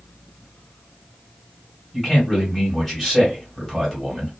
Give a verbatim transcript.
"You can't really mean what you say," replied the woman.